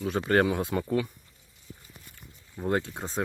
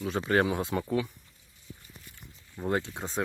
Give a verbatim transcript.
Дуже приємного смаку, великий, красивий.